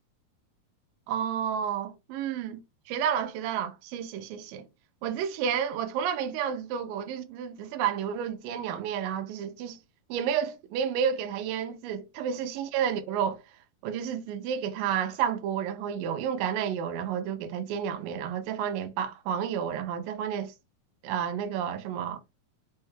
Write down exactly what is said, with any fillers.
哦，嗯，学到了，学到了，谢谢，谢谢。我之前我从来没这样子做过，我就只只是把牛肉煎两面，然后就是就是也没有没没有给它腌制，特别是新鲜的牛肉，我就是直接给它下锅，然后油用橄榄油，然后就给它煎两面，然后再放点八黄油，然后再放点啊、那个什么